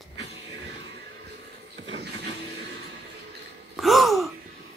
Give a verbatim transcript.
(no speech)